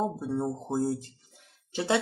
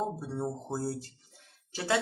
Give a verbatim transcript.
обнюхують. Читачі